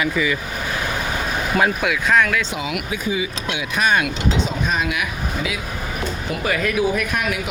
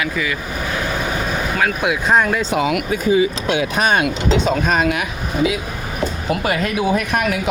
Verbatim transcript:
มันคือมันเปิดข้างได้สองนี่คือเปิดทางได้สองทางนะอันนี้ผมเปิดให้ดูให้ข้างหนึ่ง